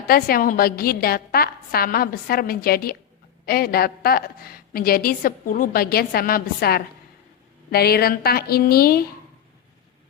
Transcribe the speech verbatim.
batas yang membagi data sama besar menjadi eh data menjadi sepuluh bagian sama besar. Dari rentang ini